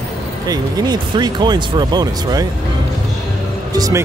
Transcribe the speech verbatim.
Hey, you need three coins for a bonus, right? Just make